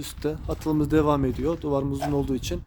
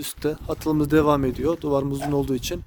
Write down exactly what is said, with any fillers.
Üstte atılımız devam ediyor. Duvarımız uzun olduğu için